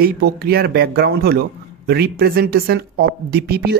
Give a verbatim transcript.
এই প্রক্রিয়ার ব্যাকগ্রাউন্ড হলো রিপ্রেজেন্টেশন অফ দি পিপল